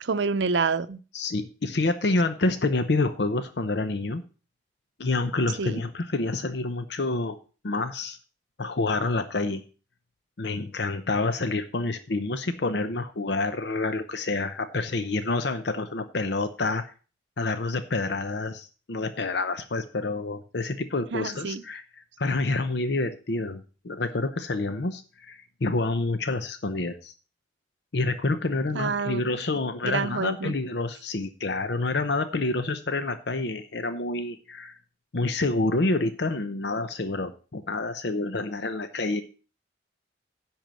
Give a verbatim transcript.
comer un helado. Sí, y fíjate, yo antes tenía videojuegos cuando era niño y aunque los Sí. tenía prefería salir mucho más a jugar a la calle. Me encantaba salir con mis primos y ponerme a jugar a lo que sea, a perseguirnos, a aventarnos una pelota, a darnos de pedradas, no de pedradas pues, pero ese tipo de Ah, cosas sí. para mí era muy divertido. Recuerdo que salíamos y jugábamos mucho a las escondidas. Y recuerdo que no era nada Ah, peligroso, no era gran nada juego. peligroso, sí, claro, no era nada peligroso estar en la calle, era muy, muy seguro y ahorita nada seguro, nada seguro de andar en la calle.